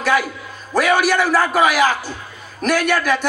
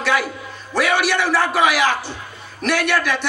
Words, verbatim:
Gai, we already have that yaku. Nenya